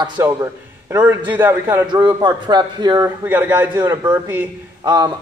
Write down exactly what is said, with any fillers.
box over. In order to do that, we kind of drew up our prep here. We got a guy doing a burpee. Um,